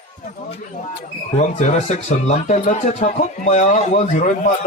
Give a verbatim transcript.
Huang Jera section lam tel la che thakop maya one zero